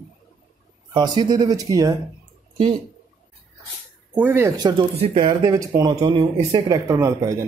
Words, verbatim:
खासियत ਇਹਦੇ ਵਿੱਚ ਕੀ ਹੈ ਕਿ ਕੋਈ ਵੀ ਅਕਸ਼ਰ ਜੋ ਤੁਸੀਂ ਪੈਰ ਦੇ ਵਿੱਚ ਪਾਉਣਾ ਚਾਹੁੰਦੇ ਹੋ ਇਸੇ ਕਰੈਕਟਰ ਨਾਲ ਪੈ ਜਾਂਦਾ।